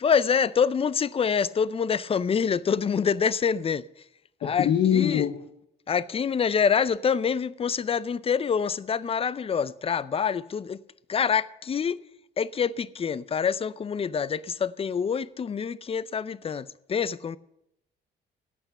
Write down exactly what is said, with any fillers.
Pois é, todo mundo se conhece, todo mundo é família, todo mundo é descendente. Aqui, aqui em Minas Gerais eu também vim para uma cidade do interior, uma cidade maravilhosa. Trabalho, tudo. Cara, aqui é que é pequeno, parece uma comunidade. Aqui só tem oito mil e quinhentos habitantes. Pensa como